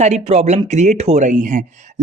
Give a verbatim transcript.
सारी problem create हो रही हैं।